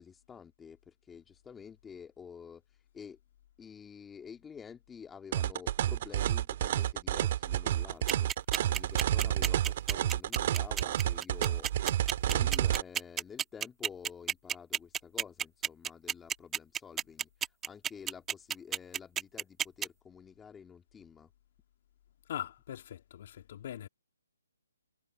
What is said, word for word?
all'istante perché giustamente oh, e, i, e i clienti avevano problemi totalmente diversi l'uno dall'altro. Quindi persona aveva qualcosa che non andava e io eh, nel tempo ho imparato questa cosa, insomma, del problem solving, anche la possi- eh, l'abilità di poter comunicare in un team. Ah, perfetto, perfetto, bene.